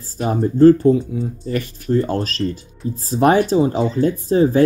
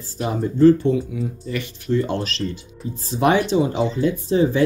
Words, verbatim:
da mit null Punkten recht früh ausschied. Die zweite und auch letzte Welt